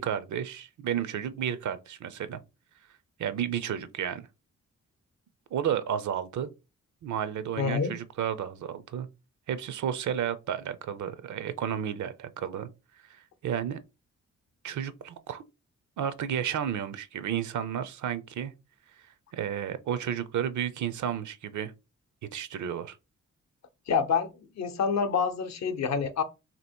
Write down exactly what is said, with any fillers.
kardeş. Benim çocuk bir kardeş mesela. Ya bir, bir çocuk yani. O da azaldı. Mahallede oynayan Hı. çocuklar da azaldı. Hepsi sosyal hayatla alakalı, ekonomiyle alakalı. Yani çocukluk artık yaşanmıyormuş gibi. İnsanlar sanki e, o çocukları büyük insanmış gibi yetiştiriyorlar. Ya ben insanlar bazıları şey diyor hani